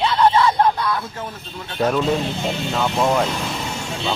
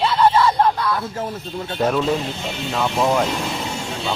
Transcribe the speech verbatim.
প্যারোলে মুসাফির না পাওয়ায়